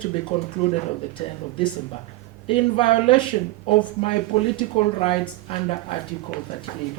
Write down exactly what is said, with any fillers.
to be concluded on the tenth of December in violation of my political rights under Article thirty-eight